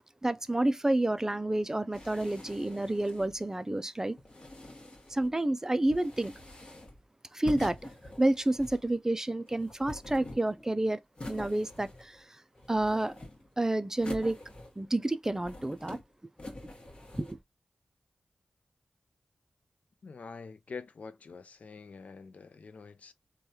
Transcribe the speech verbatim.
That's modify your language or methodology in a real world scenarios, right? Sometimes I even think feel that well chosen certification can fast track your career in a ways that uh, a generic degree cannot do that. I get what you are saying, and uh, you know, it's